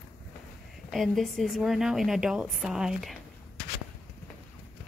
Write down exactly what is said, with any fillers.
And this is, we're now in adult side.